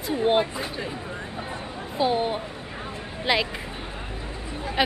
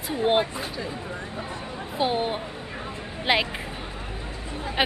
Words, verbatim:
To walk for like